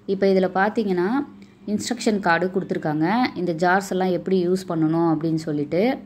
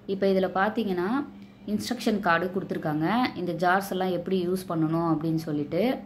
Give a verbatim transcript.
இப்போ இதில் பார்த்தீங்கன்னா இன்ஸ்ட்ரக்ஷன் கார்டு கொடுத்துருக்காங்க இந்த ஜார்ஸ் எல்லாம் எப்படி யூஸ் பண்ணணும் அப்படின்னு சொல்லிட்டு.